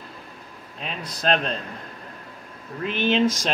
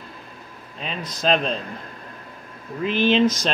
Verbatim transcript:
and seven. Three and seven.